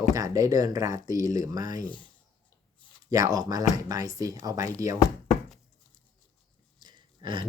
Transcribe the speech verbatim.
โอกาสได้เดินราตรีหรือไม่อย่าออกมาหลายใบสิเอาใบเดียวอ่ะ